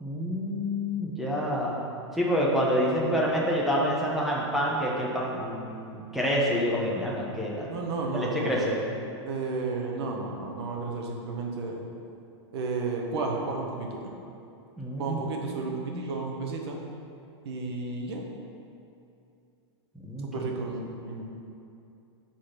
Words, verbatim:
Mm, ya. Sí, porque cuando dices fermenta, yo estaba pensando ajá, en pan, que es que el pan crece. Y yo como, mierda, que la, No, no, la leche no. crece. Eh, no, no, no, no va a crecer, simplemente eh, cuaja, cuaja un poquito, pues. Cuaja un Mm, poquito, sube un poquitico, un pesito y ya, mm, súper qué rico. interesante. Mm.